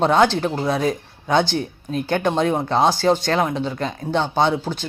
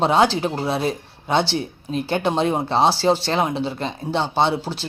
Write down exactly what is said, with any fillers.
இப்போ ராஜுக்கிட்ட கொடுக்குறாரு. ராஜு, நீ கேட்ட மாதிரி உனக்கு ஆசையாக ஒரு சேலை வாங்கிட்டு வந்திருக்கேன், இந்தா பாரு பிடிச்சிருக்கு.